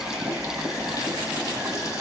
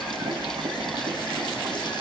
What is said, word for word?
(no speech)